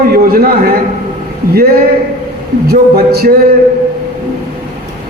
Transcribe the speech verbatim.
योजना है, ये जो बच्चे